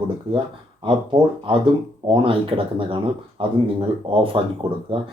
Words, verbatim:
കൊടുക്കുക. അപ്പോൾ അതും ഓണായി കിടക്കുന്ന കാണാം, അതും നിങ്ങൾ ഓഫാക്കി കൊടുക്കുക.